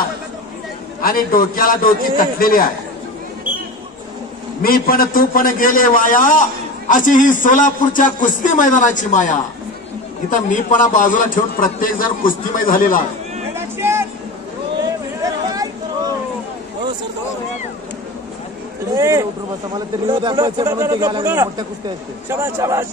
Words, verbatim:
आणि डोक्याला डोकी तटलेली आहे. मी पण तू पण गेले वाया, अशी ही सोलापूरच्या कुस्ती मैदानाची माया. इथं मी पण बाजूला ठेवून प्रत्येक जण कुस्तीमय झालेला आहे. मला तरी मोठ्या कुस्त्या असते.